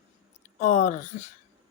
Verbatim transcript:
और